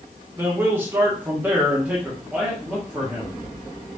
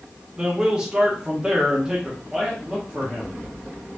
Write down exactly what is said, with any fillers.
then we'll start from there and take a quiet look for him.